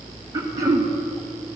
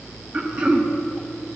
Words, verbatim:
(no speech)